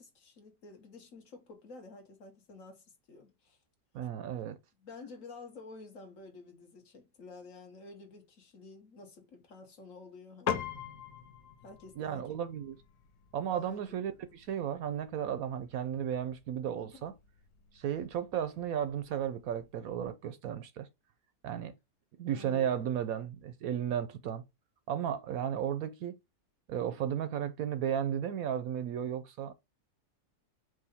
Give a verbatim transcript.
kişilikleri. Bir de şimdi çok popüler ya, herkes herkese narsist diyor. Ha, evet. Bence biraz da o yüzden böyle bir dizi çektiler yani. Öyle bir kişiliğin nasıl bir persona oluyor hani. Herkes de Yani erkek. olabilir. Ama adamda Aynen. şöyle de bir şey var. Hani ne kadar adam hani kendini beğenmiş gibi de olsa şeyi çok da aslında yardımsever bir karakter olarak göstermişler. Yani düşene Hmm. yardım eden, işte elinden tutan. Ama yani oradaki e, o Fadime karakterini beğendi de mi yardım ediyor yoksa